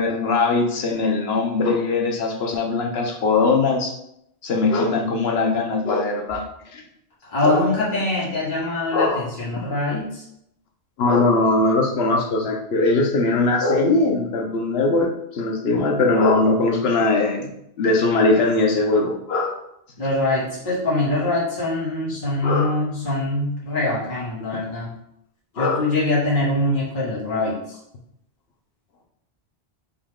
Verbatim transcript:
rabbits en el nombre, ver esas cosas blancas jodonas, se me quitan como las ganas, la verdad. ¿A vos nunca te, te han llamado la atención los rabbits? No, no, no, no los conozco, o sea, que ellos tenían una serie en Cartoon Network, si no estoy mal, pero no, no conozco nada de, de sus maricas ni de ese juego. Los rabbits, pues para mí los rabbits son, son, son re bacanos, la verdad. Yo tú llegué a tener un muñeco de los rabbits.